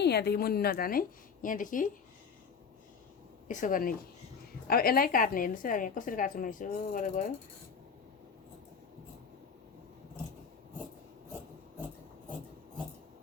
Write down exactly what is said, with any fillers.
यहाँदेखि मुनि नजाने यहाँदेखि यसो गर्ने अब यसलाई काट्ने हेर्नुस् है अब कसरी काट्छु म यसो गरेर गयो